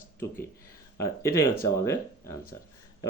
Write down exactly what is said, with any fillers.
Two কে, আর এটাই হচ্ছে আমাদের অ্যান্সার।